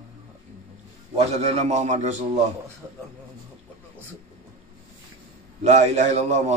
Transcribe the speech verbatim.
wa asyhadu anna Muhammadar Rasulullah. La ilaha illallah.